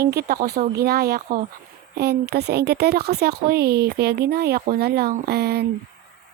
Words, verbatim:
ingkit ako, so ginaya ko. And kasi ingkitera kasi ako eh, kaya ginaya ko na lang. And